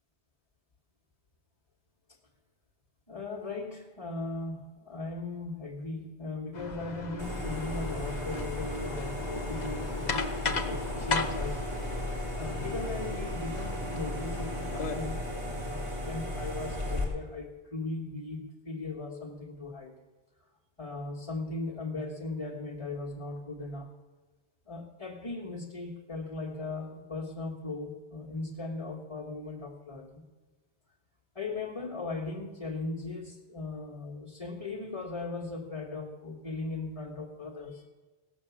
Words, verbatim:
Uh, right, uh, I'm agree uh, because I have been thinking a lot about uh, the uh, change life. Uh, because I really began to notice it early uh, when I was teenager. I truly believed failure was something to hide, uh, something embarrassing that meant I was not good enough. Uh, every mistake felt like a personal flaw uh, instead of a moment of learning. I remember avoiding challenges uh, simply because I was afraid of failing in front of others.